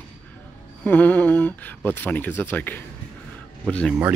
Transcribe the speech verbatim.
Well, it's funny because that's like, what is his name, Marty